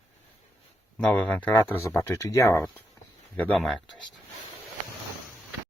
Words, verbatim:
Nowy wentylator, zobaczyć czy działa. Wiadomo jak to jest.